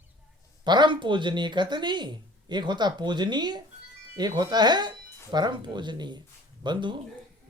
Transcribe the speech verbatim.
परम पूजनीय कहते नहीं, एक होता पूजनीय, एक होता है परम पूजनीय। बंधु